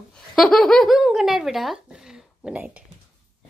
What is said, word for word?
Good night बेटा, good night.